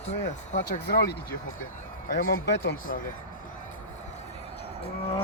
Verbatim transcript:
To jest, patrz jak z roli idzie, chłopie. A ja mam beton prawie.